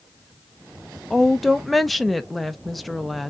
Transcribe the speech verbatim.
"Oh, don't mention it," laughed Mister Aladdin.